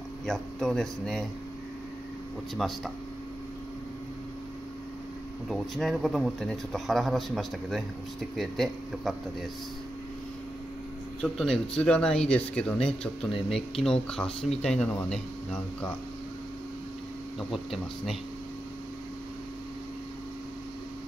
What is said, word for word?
やっとですね落ちました。本当落ちないのかと思ってねちょっとハラハラしましたけどね、落ちてくれてよかったです。ちょっとね映らないですけどね、ちょっとねメッキのカスみたいなのはねなんか残ってますね。